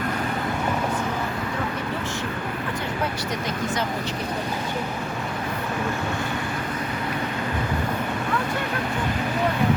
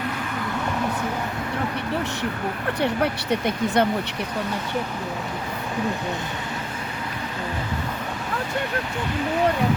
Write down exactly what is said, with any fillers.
Трохи дощик був. Оце ж, бачите, такі замочки поначепили. А це ж оце море.